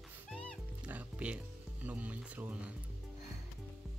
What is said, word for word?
đào bia nôm mình xô nè